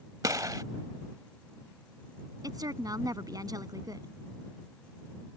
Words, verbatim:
It's certain I'll never be angelically good.